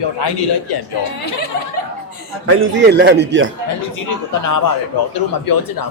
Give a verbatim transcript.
ပြောတိုင်းတွေလည်းပြန်ပြောဘယ်လူကြီးရဲ့လမ်းပြီးပြန်ဘယ်လူကြီးတွေကိုတနာပါတယ်တော့သူတို့မပြောချင်တာ